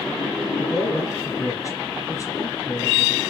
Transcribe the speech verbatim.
Ito, ito.